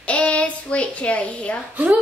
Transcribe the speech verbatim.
It's Sweet Cherry here.